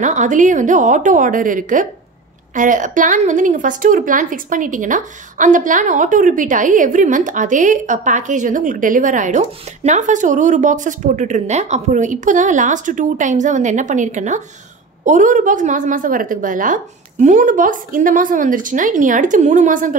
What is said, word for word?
அதுலேயே வந்து auto order இருக்குது. பிளான் வந்து நீங்கள் ஃபஸ்ட்டு ஒரு பிளான் ஃபிக்ஸ் பண்ணிட்டீங்கன்னா அந்த பிளான் ஆட்டோ ரிப்பீட் ஆகி எவ்ரி மந்த் அதே பேக்கேஜ் வந்து உங்களுக்கு டெலிவர் ஆகிடும். நான் ஃபஸ்ட் ஒரு ஒரு பாக்ஸஸ் போட்டுட்டு இருந்தேன். அப்புறம் இப்போ தான் லாஸ்ட் டூ டைம்ஸாக வந்து என்ன பண்ணியிருக்கேன்னா ஒரு ஒரு பாக்ஸ் மாதம் மாதம் வரதுக்கு பதிலாக மூணு பாக்ஸ் இந்த மாதம் வந்துருச்சுன்னா இனி அடுத்து மூணு மாதம்